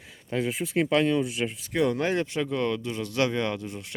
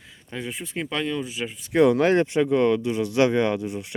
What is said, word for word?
Także wszystkim paniom życzę wszystkiego najlepszego, dużo zdrowia, dużo szczęścia.